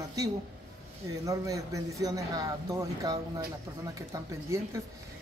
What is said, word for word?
Nativo. Enormes bendiciones a todos y cada una de las personas que están pendientes